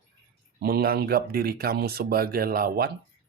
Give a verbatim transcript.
menganggap diri kamu sebagai lawan,